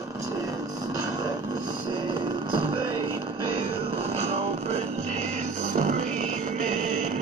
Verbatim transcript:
(no speech)